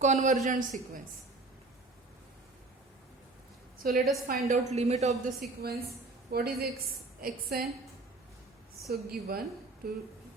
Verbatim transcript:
convergent sequence. So let us find out limit of the sequence. What is x, xn? So given to